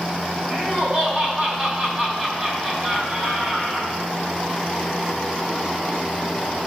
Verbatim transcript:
(no speech)